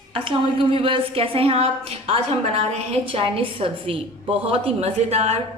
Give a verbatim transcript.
अस्सलाम वालेकुम व्यूअर्स, कैसे हैं आप। आज हम बना रहे हैं चाइनीज़ सब्ज़ी, बहुत ही मज़ेदार